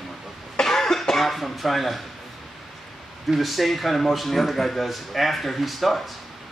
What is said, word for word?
not from trying to do the same kind of motion the other guy does after he starts.